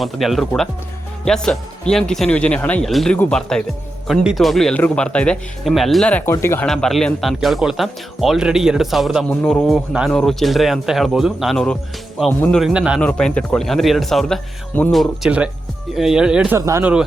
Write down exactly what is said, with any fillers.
ಅಂತದ್ದು ಎಲ್ಲರೂ ಕೂಡ. ಎಸ್, ಪಿ ಎಮ್ ಕಿಸಾನ್ ಯೋಜನೆ ಹಣ ಎಲ್ರಿಗೂ ಬರ್ತಾ ಇದೆ, ಖಂಡಿತವಾಗ್ಲೂ ಎಲ್ರಿಗೂ ಬರ್ತಾ ಇದೆ. ನಿಮ್ಮ ಎಲ್ಲರ ಅಕೌಂಟಿಗೆ ಹಣ ಬರಲಿ ಅಂತ ನಾನು ಕೇಳ್ಕೊಳ್ತಾ, ಆಲ್ರೆಡಿ ಎರಡು ಸಾವಿರದ ಮುನ್ನೂರು ನಾನ್ನೂರು ಚಿಲ್ಲರೆ ಅಂತ ಹೇಳ್ಬೋದು, ನಾನ್ನೂರು ಮುನ್ನೂರಿಂದ ನಾನ್ನೂರು ರೂಪಾಯಿ ಅಂತ ಇಟ್ಕೊಳ್ಳಿ, ಅಂದರೆ ಎರಡು ಸಾವಿರದ ಮುನ್ನೂರು ಚಿಲ್ಲರೆ ಎರಡು ಸಾವಿರದ ನಾನ್ನೂರು